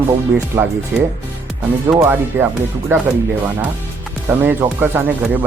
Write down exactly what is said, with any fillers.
બહુ બેસ્ટ લાગે છે। અને જો આ રીતે આપણે ટુકડા કરી લેવાના। તમે ચોક્કસ આને ઘરે